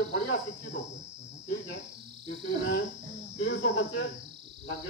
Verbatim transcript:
बढ़िया शिक्षित हो गए, ठीक है। किसी में तीन सौ बच्चे लग गए